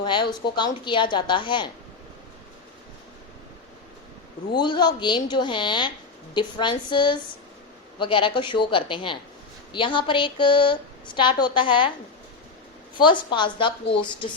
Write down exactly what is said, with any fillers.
है उसको काउंट किया जाता है। रूल्स ऑफ गेम जो हैं डिफरेंसेस वगैरह को शो करते हैं। यहाँ पर एक स्टार्ट होता है फर्स्ट पास द पोस्ट